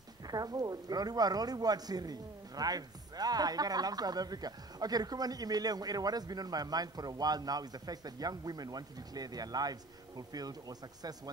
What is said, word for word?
Rodiwa, Rodiwa, Siri. Rhymes. Ah, you gotta love South Africa. Okay, Rukumani Imeleng, what has been on my mind for a while now is the fact that young women want to declare their lives fulfilled or success.